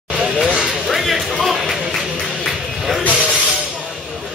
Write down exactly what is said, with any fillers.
Bring it, come on.